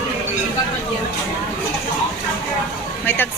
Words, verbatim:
May tag